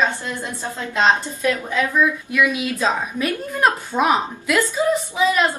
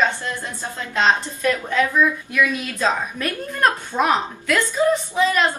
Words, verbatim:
dresses and stuff like that to fit whatever your needs are. Maybe even a prom. This could have slid as a